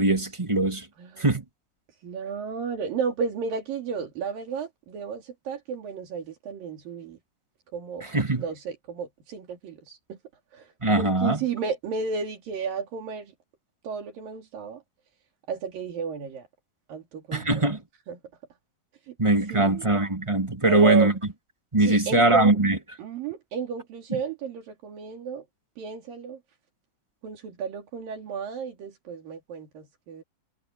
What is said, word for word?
diez kilos. Claro, no, pues mira que yo, la verdad, debo aceptar que en Buenos Aires también subí como, no sé, como cinco kilos, porque Ajá. sí, me, me dediqué a comer todo lo que me gustaba, hasta que dije, bueno, ya, autocontrol. Me Sí, encanta, me encanta. Pero bueno, me, pero me sí, hiciste en, dar con, hambre. ujú, en conclusión, te lo recomiendo, piénsalo, consúltalo con la almohada y después me cuentas que